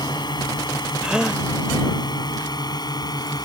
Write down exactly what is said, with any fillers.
(no speech)